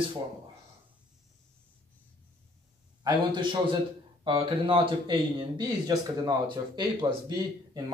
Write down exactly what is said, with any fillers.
this formula. I want to show that uh, cardinality of A union B is just cardinality of A plus B in